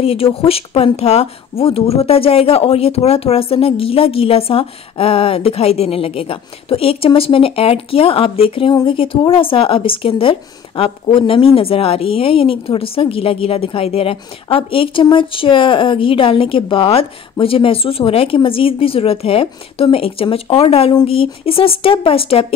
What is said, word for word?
ये जो खुश्कपन था वो दूर होता जाएगा और ये थोड़ा थोड़ा सा ना गीला गीला सा दिखाई देने लगेगा। तो एक चम्मच मैंने ऐड किया, आप देख रहे होंगे कि थोड़ा सा अब इसके अंदर आपको नमी नज़र आ रही है, यानी थोड़ा सा गीला गीला दिखाई दे रहा है। अब एक चम्मच घी डालने के बाद मुझे महसूस हो रहा है कि मज़ीद भी ज़रूरत है, तो मैं एक चम्मच और डालूंगी। इस तरह स्टेप बाय स्टेप